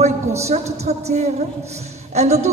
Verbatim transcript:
mooi concert te trakteren. En dat doe